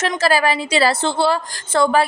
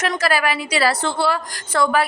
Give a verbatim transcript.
દર્શન કરાવ્યાની તેરા સુખ સૌભાગ્ય